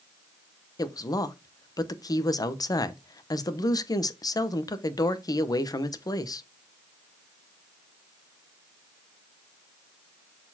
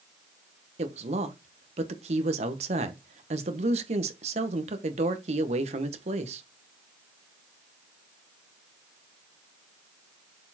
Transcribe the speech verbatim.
It was locked, but the key was outside, as the Blueskins seldom took a door key away from its place.